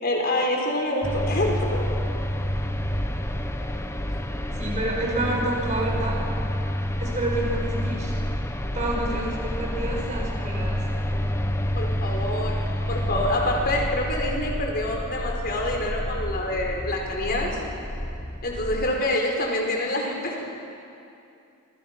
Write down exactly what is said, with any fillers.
El, ay, ese no me gusta. Sì, per Edgardo, Giorgia, e spero che non esistisce. Todo se nos convertido en las primeras. Por favor, por favor. Aparte, creo que Disney perdió demasiado dinero con la de Blancanieves. Entonces creo que ellos también tienen las